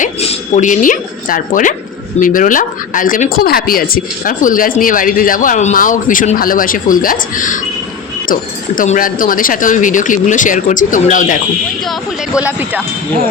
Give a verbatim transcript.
পরিয়ে নিয়ে তারপরে আমি বেরোলাম। আজকে আমি খুব হ্যাপি আছি, কারণ ফুল গাছ নিয়ে বাড়িতে যাবো। আর আমার মাও ভীষণ ভালোবাসে ফুল গাছ। তো তোমরা তোমাদের সাথে আমি ভিডিও ক্লিপগুলো শেয়ার করছি, তোমরাও দেখো। ওই যে ফুলের গোলাপিটা